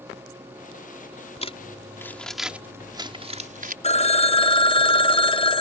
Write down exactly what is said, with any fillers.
(no speech)